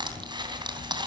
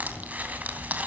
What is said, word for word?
(no speech)